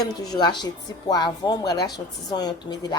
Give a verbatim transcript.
toujours acheter petit poivron, on va acheter petit oignon tout mettre